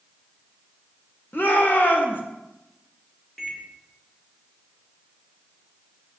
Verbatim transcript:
Land!